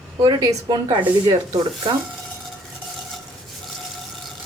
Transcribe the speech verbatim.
ഒരു ടീസ്പൂൺ കടുക് ചേർത്ത് കൊടുക്കാം.